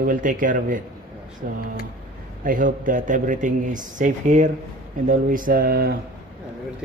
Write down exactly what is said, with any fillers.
We will take care of it. So I hope that everything is safe here and always uh,